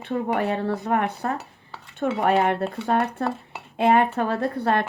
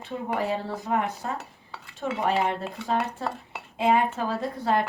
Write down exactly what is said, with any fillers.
turbo ayarınız varsa turbo ayarda kızartın. Eğer tavada kızartın